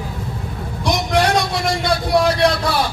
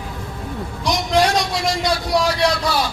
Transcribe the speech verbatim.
तो बहनों को नंगा किया गया था।